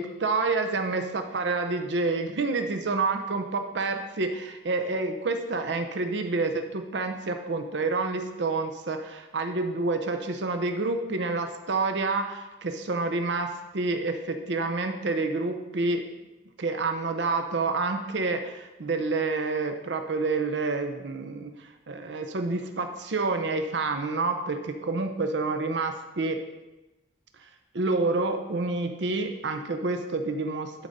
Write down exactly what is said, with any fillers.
Vittoria si è messa a fare la D J, quindi si sono anche un po' persi e, e questo è incredibile se tu pensi appunto ai Rolling Stones, agli U due, cioè ci sono dei gruppi nella storia che sono rimasti effettivamente dei gruppi che hanno dato anche delle proprio delle eh, soddisfazioni ai fan, no? Perché comunque sono rimasti loro uniti, anche questo ti dimostra